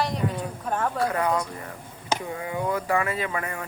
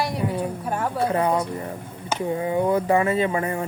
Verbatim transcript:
ਖਰਾਬ ਖਰਾਬ ਉਹ ਦਾਣੇ ਜੇ ਬਣੇ